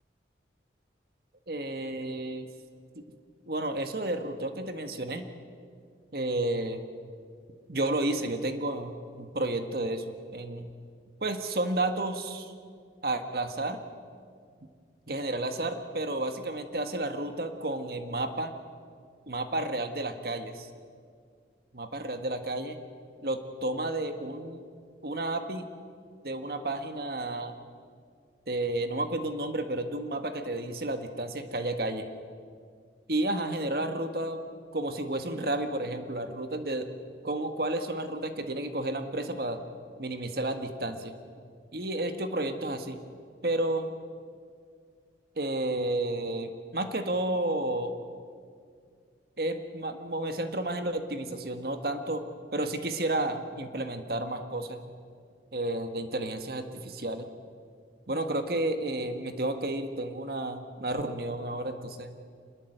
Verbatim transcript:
Eh, bueno, eso de ruteo que te mencioné, eh, yo lo hice, yo tengo un proyecto de eso. En, pues son datos al azar, que genera al azar, pero básicamente hace la ruta con el mapa, mapa real de las calles. Mapa real de la calle, lo toma de un, una A P I de una página de, no me acuerdo un nombre, pero es de un mapa que te dice las distancias calle a calle. Y ajá, genera la ruta como si fuese un Rappi, por ejemplo, las rutas de cómo, cuáles son las rutas que tiene que coger la empresa para minimizar las distancias. Y he hecho proyectos así, pero eh, más que todo es ma- me centro más en la optimización, no tanto, pero sí quisiera implementar más cosas eh, de inteligencias artificiales. Bueno, creo que eh, me tengo que ir, tengo una, una reunión ahora, entonces